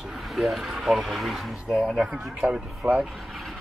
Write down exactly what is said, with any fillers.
Yeah. Horrible reasons there, and I think you carried the flag.